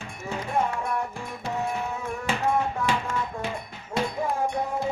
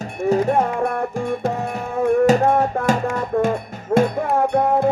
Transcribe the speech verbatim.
Tidak lagi tahu rata-rata